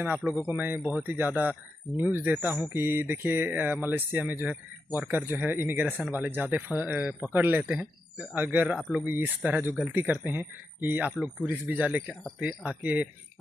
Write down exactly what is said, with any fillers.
आप लोगों को मैं बहुत ही ज़्यादा न्यूज़ देता हूं कि देखिए मलेशिया में जो है वर्कर जो है इमिग्रेशन वाले ज़्यादा पकड़ लेते हैं। तो अगर आप लोग इस तरह जो गलती करते हैं कि आप लोग टूरिस्ट वीज़ा लेके आते आके